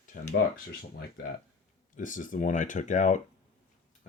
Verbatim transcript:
ten bucks or something like that. This is the one I took out.